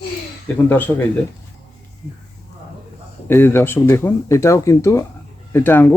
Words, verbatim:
দেখুন দর্শক, এই যে এই দর্শক দেখুন, এটাও কিন্তু এটা আঙ্গুর।